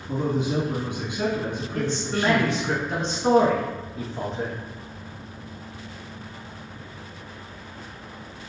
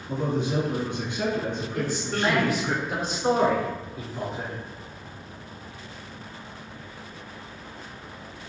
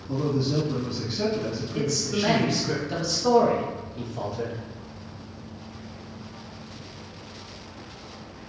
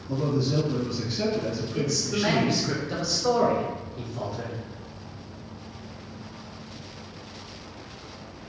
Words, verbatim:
Although this notebook was accepted as a print It's the manuscript of a story, he faltered.